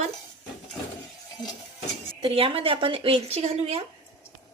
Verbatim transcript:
तर यामध्ये आपण वेलची घालूया,